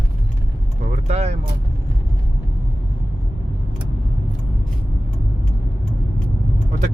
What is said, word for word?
Повертаємо.